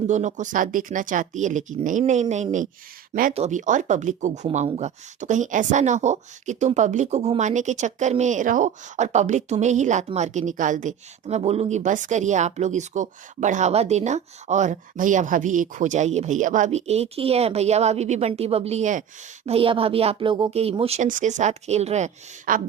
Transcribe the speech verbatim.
दोनों को साथ देखना चाहती है, लेकिन नहीं नहीं नहीं नहीं मैं तो अभी और पब्लिक को घुमाऊंगा। तो कहीं ऐसा ना हो कि तुम पब्लिक को घुमाने के चक्कर में रहो और पब्लिक तुम्हें ही लात मार के निकाल दे। तो मैं बोलूँगी बस करिए, आप लोग इसको बढ़ावा देना और भैया भाभी एक हो जाइए। भैया भाभी एक ही है, भैया भाभी भी बंटी बबली है। भैया भाभी आप लोगों के इमोशंस के साथ खेल रहे हैं। आप